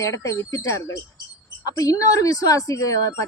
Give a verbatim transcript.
இடத்தை வித்துட்டார்கள். அப்போ இன்னொரு விசுவாசி